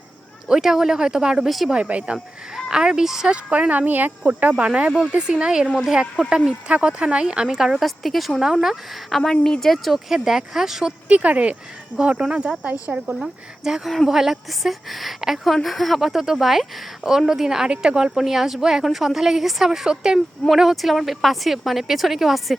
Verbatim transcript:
ওইটা হলে হয়তো বা আরও বেশি ভয় পাইতাম। আর বিশ্বাস করেন আমি এক ফোঁটা বানায় বলতেছি না, এর মধ্যে এক ফোঁটা মিথ্যা কথা নাই, আমি কারোর কাছ থেকে শোনাও না, আমার নিজের চোখে দেখা সত্যিকারের ঘটনা যা তাই শেয়ার করলাম। যাই হোক আমার ভয় লাগতেছে এখন, আপাতত বাই, অন্যদিন আরেকটা গল্প নিয়ে আসবো। এখন সন্ধ্যা লেগে গেছে, আমার সত্যি আমি মনে হচ্ছিল আমার পাশে মানে পেছনে কেউ আসছে,